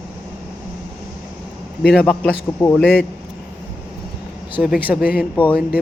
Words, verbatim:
binabaklas ko po ulit. So ibig sabihin po, hindi